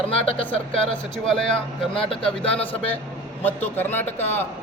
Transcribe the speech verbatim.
ಕರ್ನಾಟಕ ಸರ್ಕಾರ ಸಚಿವಾಲಯ, ಕರ್ನಾಟಕ ವಿಧಾನಸಭೆ ಮತ್ತು ಕರ್ನಾಟಕ